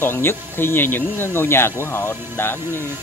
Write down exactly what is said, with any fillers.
Còn nhất khi những ngôi nhà của họ đã